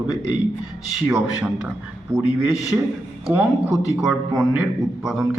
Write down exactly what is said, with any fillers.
হবে এই সি অপশানটা, পরিবেশে কম ক্ষতিকর পণ্যের উৎপাদনকে